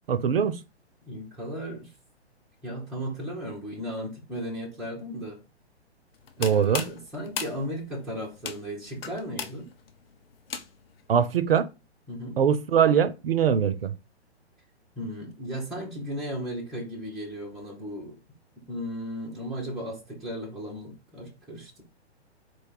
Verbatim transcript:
Hatırlıyor musun? İnkalar ya tam hatırlamıyorum, bu yine antik medeniyetlerden de. Doğru. Ee, sanki Amerika taraflarındaydı. Şıklar neydi? Afrika, Hı hı. Avustralya, Güney Amerika. Hmm. Ya sanki Güney Amerika gibi geliyor bana bu. Hmm, ama acaba Azteklerle falan mı kar- karıştı?